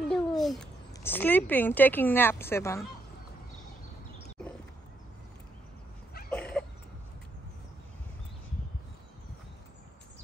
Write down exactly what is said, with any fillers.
Doing? Sleeping, taking naps, Evan.